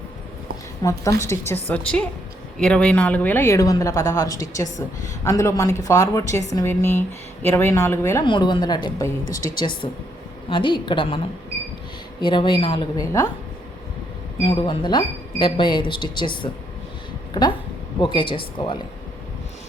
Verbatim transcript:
మొత్తం స్టిచ్చెస్ వచ్చి ఇరవై నాలుగు వేల ఏడు వందల పదహారు స్టిచ్చెస్. అందులో మనకి ఫార్వర్డ్ చేసినవన్నీ ఇరవై నాలుగు వేల మూడు వందల డెబ్బై ఐదు స్టిచ్చెస్. అది ఇక్కడ మనం ఇరవై నాలుగు వేల మూడు వందల డెబ్బై ఐదు స్టిచ్చెస్ ఇక్కడ ఓకే చేసుకోవాలి.